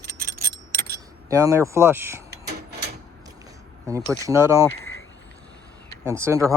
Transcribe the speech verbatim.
down there flush. Then you put your nut on and center